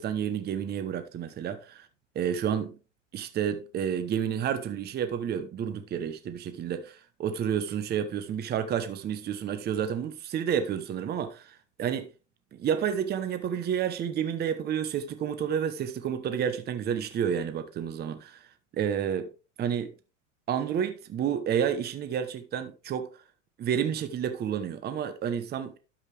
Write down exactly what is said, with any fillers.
yerini Gemini'ye bıraktı mesela. E, şu an işte e, Gemini her türlü işi yapabiliyor. Durduk yere işte bir şekilde oturuyorsun, şey yapıyorsun, bir şarkı açmasını istiyorsun, açıyor zaten. Bunu Siri de yapıyordu sanırım ama yani yapay zekanın yapabileceği her şeyi Gemini'de yapabiliyor. Sesli komut oluyor ve sesli komutları gerçekten güzel işliyor yani baktığımız zaman. E, hani Android bu A I işini gerçekten çok verimli şekilde kullanıyor. Ama hani tam